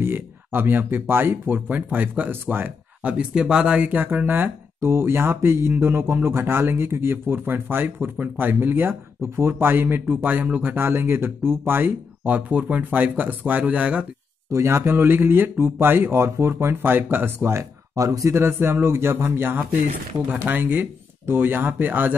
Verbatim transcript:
ये अब यहाँ पे पाई फोर पॉइंट फाइव का स्क्वायर। अब इसके बाद आगे क्या करना है, तो यहाँ पे इन दोनों को हम लोग घटा लेंगे क्योंकि ये four point five four point five मिल गया, तो फोर पाई में टू पाई हम लोग घटा लेंगे तो टू पाई और फोर पॉइंट फाइव का स्क्वायर हो जाएगा। तो यहाँ पे हम लोग लिख लिए टू पाई और फोर पॉइंट फाइव का स्क्वायर। और उसी तरह से हम लोग जब हम यहाँ पे इसको घटाएंगे तो यहाँ पे आ